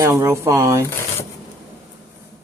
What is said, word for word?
Sound real fine.